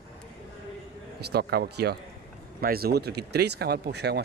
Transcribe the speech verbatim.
Estocar aqui, ó. Mais outro aqui, três cavalos puxar uma